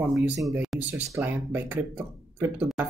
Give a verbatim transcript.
I'm using the user's client by crypto cryptographic